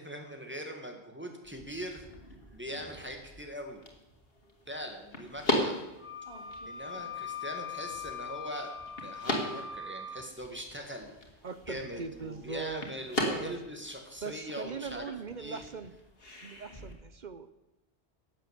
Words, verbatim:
من غير مجهود كبير بيعمل حاجات كتير قوي فعلا بيمثل. انما كريستيانو تحس ان هو هارد وركر، يعني تحس ان هو بيشتغل جامد وبيعمل ويلبس شخصيه ومش عارف مين اللي احسن. مين الاحسن تحسه